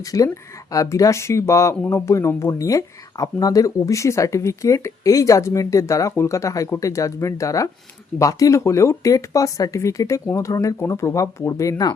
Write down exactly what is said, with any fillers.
ছিলেন বিরাশি বা উননব্বই নম্বর নিয়ে, আপনাদের ওবিসি সার্টিফিকেট এই জাজমেন্টের দ্বারা, কলকাতা হাইকোর্টের জাজমেন্ট দ্বারা বাতিল হলেও টেট পাস সার্টিফিকেটে কোনো ধরনের কোনো প্রভাব পড়বে না।